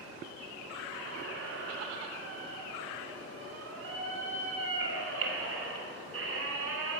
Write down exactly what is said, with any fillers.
(no speech)